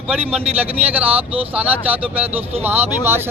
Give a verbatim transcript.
बड़ी मंडी लगनी है। अगर आप दोस्त आना चाहते हो पहले दोस्तों वहाँ भी माशा